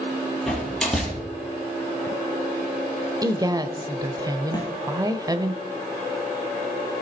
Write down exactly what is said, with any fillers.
Yes, D'Artagnan, I haven't